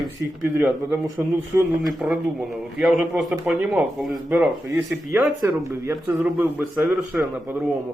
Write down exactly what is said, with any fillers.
всіх підряд, тому що ну все ну, не продумано. От я вже просто розумів, коли збирав, що якщо б я це робив, я б це зробив би совершенно по-другому.